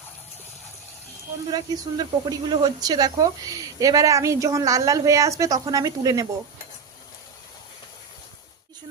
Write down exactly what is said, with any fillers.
বন্ধুরা কি সুন্দর পকোড়িগুলো হচ্ছে দেখো। এবারে আমি যখন লাল লাল হয়ে আসবে তখন আমি তুলে নেব।